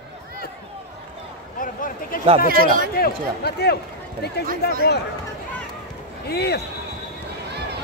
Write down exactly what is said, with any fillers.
Bora, bora, tem que ajudar. Tá, vou tirar, Mateus, vou tirar. Mateus, tem que ajudar agora. Isso.